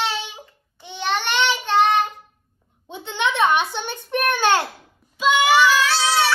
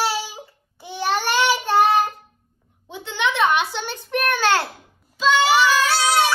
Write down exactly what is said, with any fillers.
See you later with another awesome experiment.